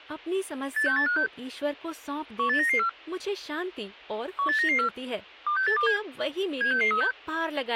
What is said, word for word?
अपनी समस्याओं को ईश्वर को सौंप देने से मुझे शांति और खुशी मिलती है, क्योंकि अब वही मेरी नैया पार लगा